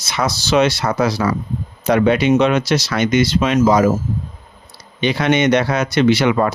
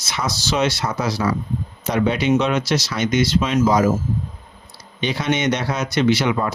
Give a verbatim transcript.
সাত ছয় সাতাশ রান, তার ব্যাটিং গড় হচ্ছে সাঁইত্রিশ পয়েন্ট বারো। এখানে দেখা যাচ্ছে বিশাল পার্থক্য।